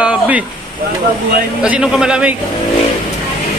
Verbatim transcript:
Grabe. Kasi nung ka malamig.